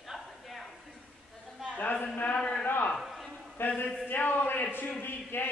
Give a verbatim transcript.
Doesn't matter at all. Because it's still only a two-beat game.